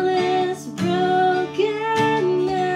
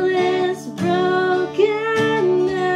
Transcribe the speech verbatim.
is broken now.